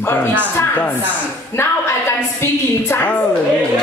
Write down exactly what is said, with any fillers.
or in tongues. Now I can speak in tongues. Hallelujah.